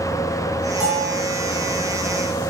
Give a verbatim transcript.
(no speech)